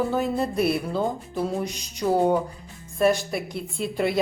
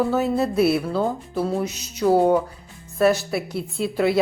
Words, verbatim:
Воно й не дивно, тому що все ж таки ці троянди